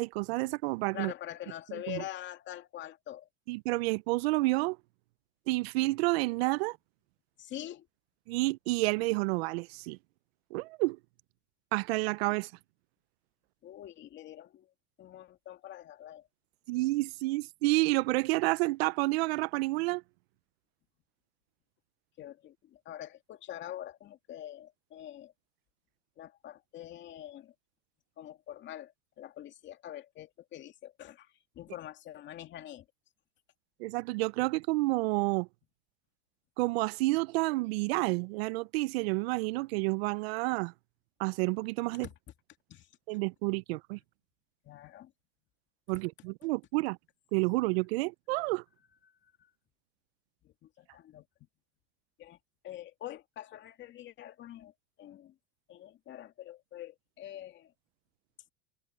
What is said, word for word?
y cosas de esas como para claro, que... para que no se viera tal cual todo. Sí, pero mi esposo lo vio sin filtro de nada. Sí. Y, y él me dijo, no vale, sí. Uh, hasta en la cabeza. Uy, le dieron un montón para dejarla ahí. Sí, sí, sí. Y lo peor es que ya estaba sentada. ¿Para dónde iba a agarrar? ¿Para ningún lado? Qué horrible. Habrá que escuchar ahora como que eh, la parte como formal de la policía, a ver qué es lo que dice. Pues, información manejan ellos. Exacto. Yo creo que como... como ha sido tan viral la noticia, yo me imagino que ellos van a, a hacer un poquito más de en descubrir quién fue. Claro. Porque es una locura, te lo juro, yo quedé. ¡Oh! Eh, hoy casualmente vi algo en, en, en Instagram, pero fue eh,